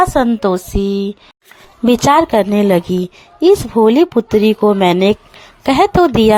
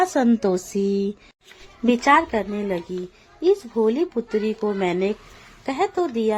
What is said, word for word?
संतोषी विचार करने लगी, इस भोली पुत्री को मैंने कह तो दिया